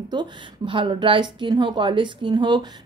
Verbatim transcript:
কিন্তু ভালো। Dry skin হোক, অয়েলি স্কিন হোক,